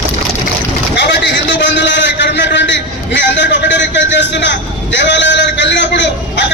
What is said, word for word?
కాబట్టి హిందూ బంధువులారా ఇక్కడ ఉన్నటువంటి మీ అందరికి ఒకటే రిక్వెస్ట్ చేస్తున్నా, దేవాలయాలకు వెళ్ళినప్పుడు